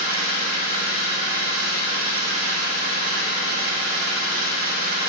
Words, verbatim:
(no speech)